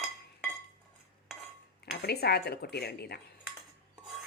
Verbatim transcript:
அப்படியே சாதத்தில் கொட்டிட வேண்டியதான்.